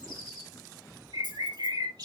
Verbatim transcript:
(no speech)